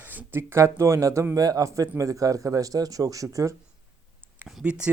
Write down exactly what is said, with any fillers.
Dikkatli oynadım ve affetmedik arkadaşlar. Çok şükür. Bir